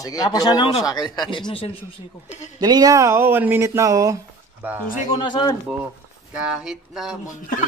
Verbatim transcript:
Sige, tapos ano sa akin. Isinasend susi ko. Dali na, oh, one minute na, oh. Susi ko nasaan? Kahit na munti.